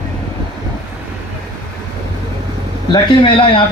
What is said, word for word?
lucky मेला यहाँ